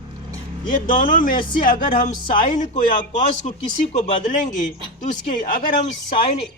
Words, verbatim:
ये दोनों में से अगर हम साइन को या कॉस को किसी को बदलेंगे तो उसके अगर हम साइन